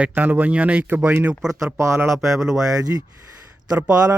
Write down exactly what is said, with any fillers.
ਲਾਈਟਾਂ ਲਵਾਈਆਂ ਨੇ। ਇੱਕ ਬਾਈ ਨੇ ਉੱਪਰ ਤਰਪਾਲ ਵਾਲਾ ਪੈਪ ਲਵਾਇਆ ਜੀ। ਤਰਪਾਲ